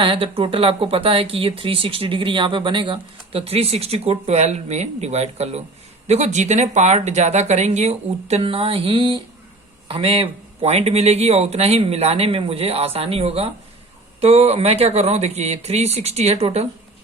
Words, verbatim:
है तो टोटल आपको पता है कि ये तीन सौ साठ डिग्री यहाँ पे बनेगा, तो तीन सौ साठ को बारह में डिवाइड कर लो। देखो जितने पार्ट ज्यादा करेंगे उतना ही हमें पॉइंट मिलेगी और उतना ही मिलाने में मुझे आसानी होगा। तो मैं क्या कर रहा हूँ, देखिए ये तीन सौ साठ है टोटल,